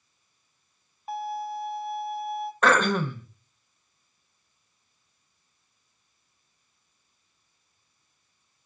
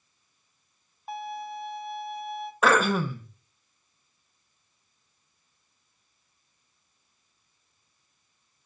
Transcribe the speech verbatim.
(no speech)